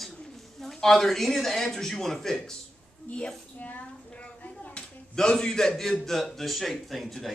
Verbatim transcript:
Are there any of the answers you want to fix? Yep. Yeah. Those of you that did the, the shape thing today,